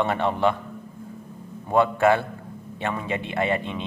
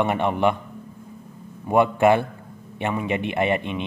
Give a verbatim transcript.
Allah muwakkal yang menjadi ayat ini